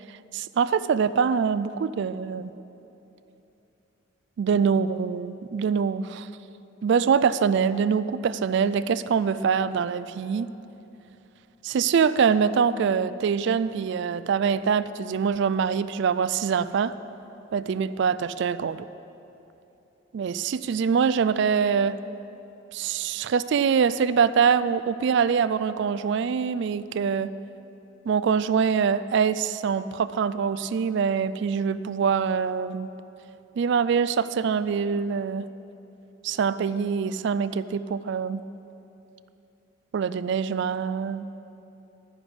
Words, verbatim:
S en fait, ça dépend beaucoup de de nos de nos besoins personnels, de nos goûts personnels, de qu'est-ce qu'on veut faire dans la vie. C'est sûr que, mettons que t'es jeune, puis euh, t'as vingt ans, puis tu dis, moi, je vais me marier, puis je vais avoir six enfants, ben, t'es mieux de pas t'acheter un condo. Mais si tu dis, moi, j'aimerais euh, rester célibataire ou au pire aller avoir un conjoint, mais que mon conjoint euh, ait son propre endroit aussi, ben, puis je veux pouvoir euh, vivre en ville, sortir en ville, euh, sans payer, sans m'inquiéter pour, euh, pour le déneigement,